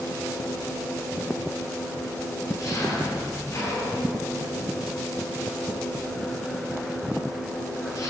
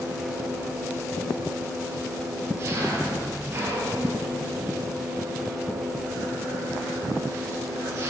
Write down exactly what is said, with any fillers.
(no speech)